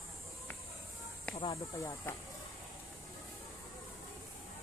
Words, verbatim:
Sarado pa yata.